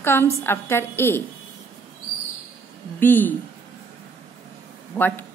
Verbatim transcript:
comes after A? B. What